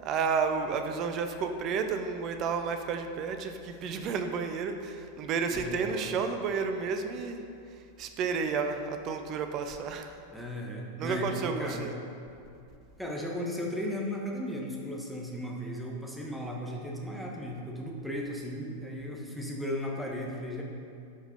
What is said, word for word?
A, a visão já ficou preta, não aguentava mais ficar de pé, tive que pedir pra ir no banheiro. No banheiro eu sentei no chão, no banheiro mesmo, e esperei a, a tontura passar. É, Nunca é, aconteceu com você? Cara, já aconteceu treinando na academia, musculação, assim, uma vez eu passei mal lá, eu achei que ia desmaiar também, ficou tudo preto, assim, aí eu fui segurando na parede, falei, já